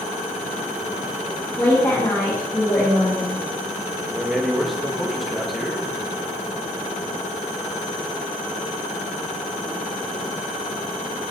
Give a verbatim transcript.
Late that night, we were in London. Or maybe we're still fortune straps here.